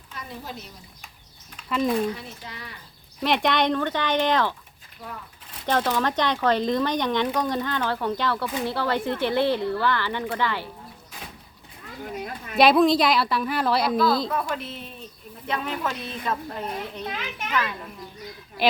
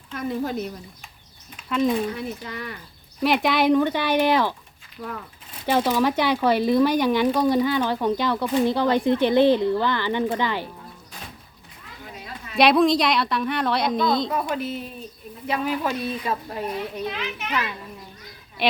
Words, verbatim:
พันหนึ่งพอดีวันนี้พันหนึ่งอันนี้จ้าแม่จ่ายหนูจ่ายแล้วเจ้าต้องเอามาจ่ายคอยหรือไม่อย่างนั้นก็เงินห้าร้อยของเจ้าก็พรุ่งนี้ก็ไว้ซื้อเจลลี่หรือว่าอันนั้นก็ได้ยายพรุ่งนี้ยายเอาตังค์ห้าร้อยอันนี้ก็พอดียังไม่พอดีกับไอ้ไอ้ค่าอะไรไงแอบ